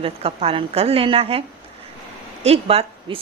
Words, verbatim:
व्रत का पालन कर लेना है। एक बात